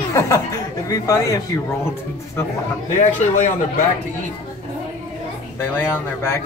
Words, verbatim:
It'd be funny if you rolled into the water. They actually lay on their back to eat. They lay on their back